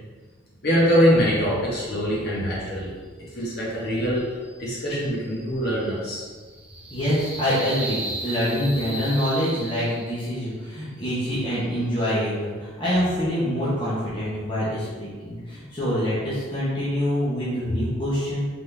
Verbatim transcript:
We are covering many topics slowly and naturally. It feels like a real discussion between two learners. Yes, I agree. Learning general knowledge like this is easy and enjoyable. I am feeling more confident while speaking. So let us continue with new question.